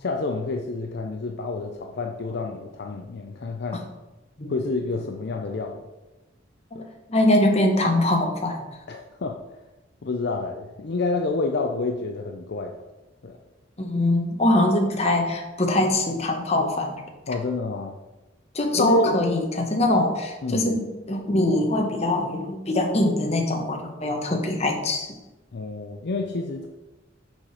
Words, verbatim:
下次我们可以试试看，就是把我的炒饭丢到你的汤里面，看看会是一个什么样的料。那应该就变汤泡饭。不知道哎，应该那个味道不会觉得很怪。嗯，我好像是不太不太吃汤泡饭的。哦，真的吗？就粥可以，可是那种就是米会比较比较硬的那种，我就没有特别爱吃。哦，因为其实